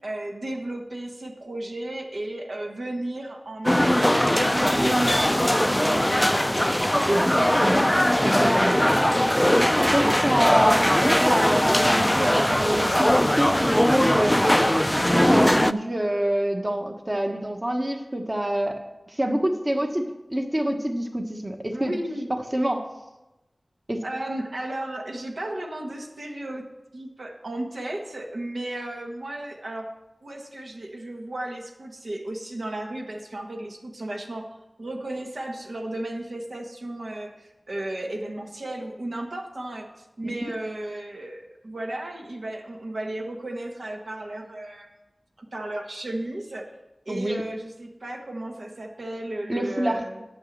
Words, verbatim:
heu, développer ses projets et heu, venir en entendu, heu, dans que tu as lu dans un livre, que tu as parce qu'il y a beaucoup de stéréotypes, les stéréotypes du scoutisme. Est-ce que Oui. forcément, est-ce Hem, alors, j'ai pas vraiment de stéréotypes en tête, mais heu, moi, alors, où est-ce que je les je vois les scouts? C'est aussi dans la rue parce qu'en fait, les scouts sont vachement reconnaissables lors de manifestations, heu heu, événementielles ou ou n'importe, hein, heu, mais mmh heu, voilà, il va on on va les reconnaître, heu, par leur, heu, par leur chemise et Oui, heu, je sais pas comment ça s'appelle, le le foulard. hem